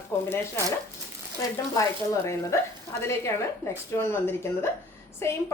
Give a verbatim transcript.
കോമ്പിനേഷനാണ് റെഡും ബ്ലാക്കും എന്ന് പറയുന്നത്. അതിലേക്കാണ് നെക്സ്റ്റ് വൺ വന്നിരിക്കുന്നത്. സെയിം